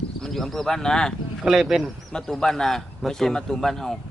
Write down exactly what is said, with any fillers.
มันอยู่อำเภอบ้านนาก็เลยเป็นมะตูมบ้านนาไม่ใช่มะตูมบ้านเฮา